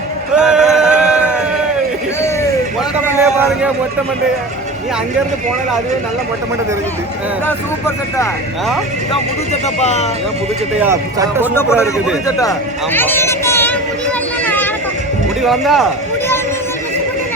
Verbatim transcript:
மொட்டை மண்டையை பாருங்க, மொட்டை மண்டைய. நீ அங்க இருந்து போனால அதுவே நல்ல மொட்டை மண்டை தெரிஞ்சுது. சூப்பர் சட்டை, இதான் புது சட்டைப்பா. புது சட்டையா? சட்டை சூப்பரா இருக்குது. புது சட்டை. ஆமா, முடி வந்தா